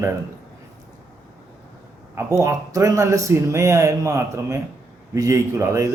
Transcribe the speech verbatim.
ഉണ്ടായിരുന്നത്. അപ്പോൾ അത്രയും നല്ല സിനിമയായാൽ മാത്രമേ വിജയിക്കുള്ളൂ. അതായത്